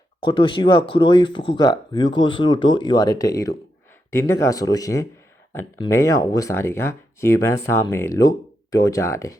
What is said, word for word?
今年は黒い服が流行すると言われている。ဒီနှစ်ကဆိုလို့ရှင်အမဲရောင်ဝတ်စားတွေကရေပန်းစားမယ်လို့ပြောကြတယ်